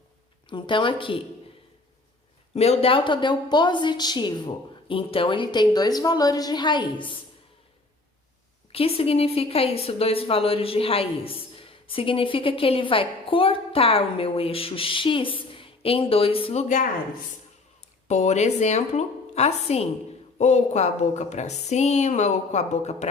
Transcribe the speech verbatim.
Então, aqui, meu delta deu positivo, então ele tem dois valores de raiz. O que significa isso, dois valores de raiz? Significa que ele vai cortar o meu eixo X em dois lugares. Por exemplo, assim, ou com a boca para cima, ou com a boca para